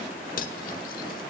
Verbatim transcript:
(no speech)